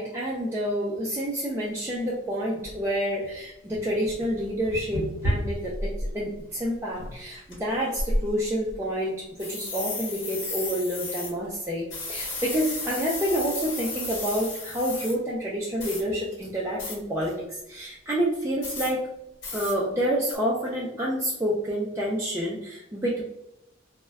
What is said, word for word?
And uh, since you mentioned the point where the traditional leadership and it, its, its impact, that's the crucial point which is often we get overlooked, I must say. Because I have been also thinking about how youth and traditional leadership interact in politics, and it feels like uh, there is often an unspoken tension between